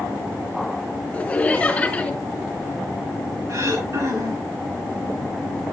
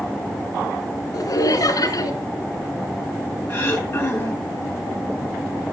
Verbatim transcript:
(no speech)